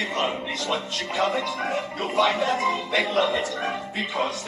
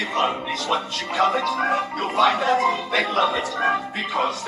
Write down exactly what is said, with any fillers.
Fun is what you call it. You'll find that they love it because